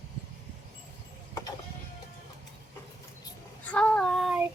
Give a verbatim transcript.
Hi.